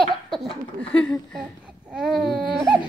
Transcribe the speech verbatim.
(no speech)